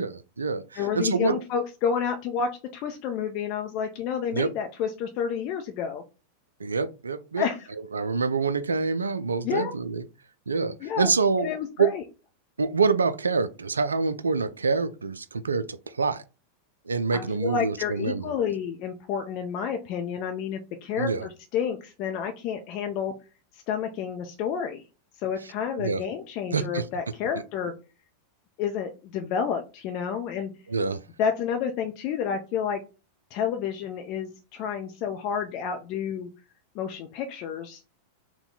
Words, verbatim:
yeah. There were And so these what young folks going out to watch the Twister movie, and I was like, "You know, they made Yep. that Twister thirty years ago." Yep, yep, yep. I I remember when it came out, most Yeah, definitely. Yeah. yeah, And and it so, was what great. what about characters? How how important are characters compared to plot in I making a feel movie like or they're show memorable? equally important in my opinion. I mean, if the Yeah, character stinks, then I can't handle stomaching the story. So it's kind of a yeah, game changer if that character isn't developed, you know? And yeah, that's another thing too that I feel like television is trying so hard to outdo motion pictures